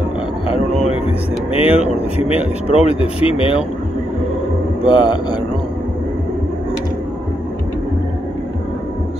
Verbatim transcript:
I don't know if it's the male or the female. It's probably the female, but I don't know.